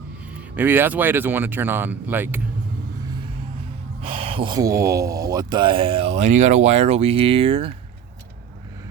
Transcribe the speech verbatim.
Maybe that's why it doesn't want to turn on. Like, oh, what the hell? And you got a wire over here.